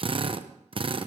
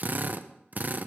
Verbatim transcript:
(no speech)